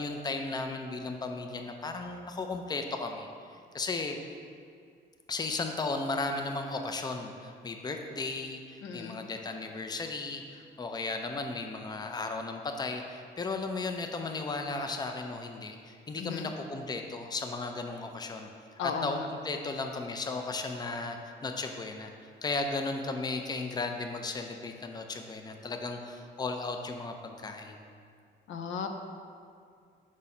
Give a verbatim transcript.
yung time namin bilang pamilya na parang nakukumpleto kami. Kasi sa isang taon, marami namang okasyon. May birthday, may mga death anniversary, o kaya naman may mga araw ng patay. Pero alam mo yun, ito maniwala ka sa akin o hindi. Hindi kami nakukumpleto sa mga ganong okasyon. At Oo. nakukumpleto lang kami sa okasyon na Noche Buena. Kaya ganon kami ka-ingrande mag-celebrate ng Noche Buena. Talagang all out yung mga pagkain. Ah,